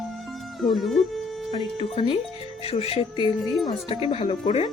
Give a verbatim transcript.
হলুদ আর একটুখানি সর্ষের তেল দিয়ে মাছটাকে ভালো করে